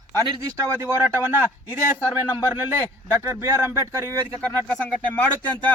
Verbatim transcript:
ಅನಿರ್ದಿಷ್ಟಾವಧಿ ಹೋರಾಟವನ್ನ ಇದೇ survey ನಂಬರ್ನಲ್ಲಿ doctor B R Ambedkar ಯುವ ವೇದಿಕೆ ಕರ್ನಾಟಕ ಸಂಘಟನೆ ಮಾಡುತ್ತೆ ಅಂತ